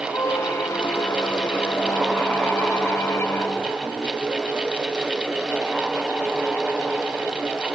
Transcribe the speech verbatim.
(no speech)